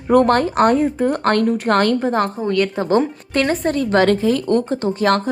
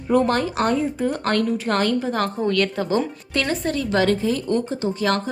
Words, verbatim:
ரூபாய் ஆயிரத்து ஐநூற்று ஐம்பதாக உயர்த்தவும் தினசரி வருகை ஊக்கத்தொகையாக